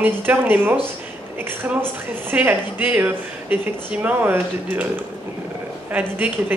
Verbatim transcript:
Mon éditeur Nemos, extrêmement stressé à l'idée, euh, effectivement, euh, de, de, à l'idée qu'effectivement